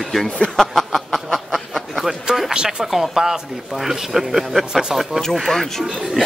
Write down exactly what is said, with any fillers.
Il y a une... Écoute, à chaque fois qu'on passe des punchs, on s'en sort pas. Joe Punch.